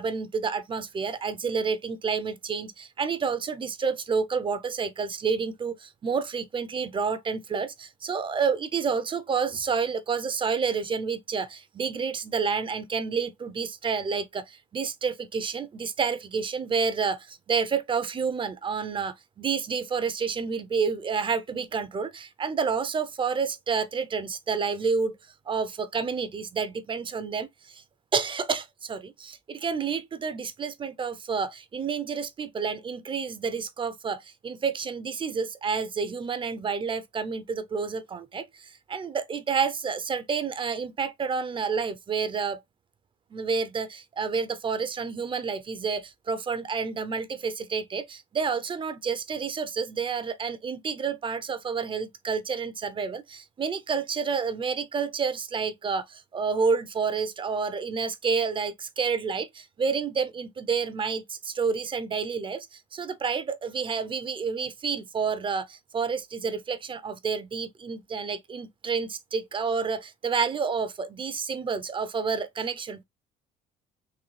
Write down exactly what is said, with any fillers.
into the atmosphere, accelerating climate change, and it also disturbs local water cycles, leading to more frequently drought and floods. So uh, it is also cause soil causes soil erosion, which uh, degrades the land and can lead to dist- like uh, desertification, desertification, where uh, the effect of human on uh, these deforestation will be uh, have to be controlled, and the loss of forest uh, threatens the livelihood of uh, communities that depends on them. Sorry, it can lead to the displacement of uh, endangered people and increase the risk of uh, infection diseases as uh, human and wildlife come into the closer contact. And it has uh, certain uh, impacted on uh, life, where uh, where the uh, where the forest on human life is a profound and uh, multifaceted. They are also not just a resources, they are an integral parts of our health, culture, and survival. Many cultural many cultures like uh, uh, hold forest or in a scale like scared light, wearing them into their myths, stories, and daily lives. So the pride we have we we, we feel for uh, forest is a reflection of their deep in uh, like intrinsic or uh, the value of these symbols of our connection